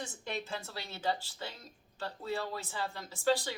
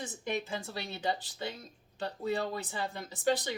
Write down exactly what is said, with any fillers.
is a Pennsylvania Dutch thing, but we always have them, especially